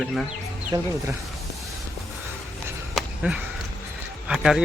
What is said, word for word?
चल पे उतरा हटा रही